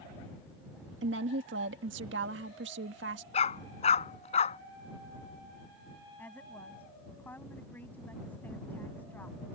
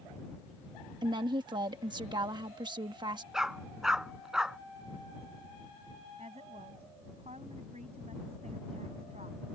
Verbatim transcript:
And then he fled, and Sir Galahad pursued fast. As it was, the Parliament agreed to let the Spanish tax drop.